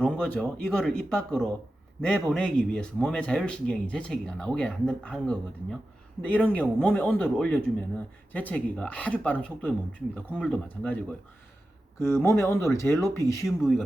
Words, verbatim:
그런 거죠. 이거를 입 밖으로 내보내기 위해서 몸의 자율신경이 재채기가 나오게 하는 거거든요. 근데 이런 경우 몸의 온도를 올려주면은 재채기가 아주 빠른 속도에 멈춥니다. 콧물도 마찬가지고요. 그 몸의 온도를 제일 높이기 쉬운 부위가